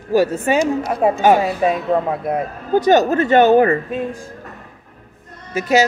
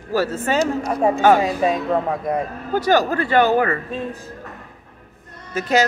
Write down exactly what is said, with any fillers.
What, the salmon? I got the uh, same thing Grandma got. What y'all? What did y'all order? Fish. The cat.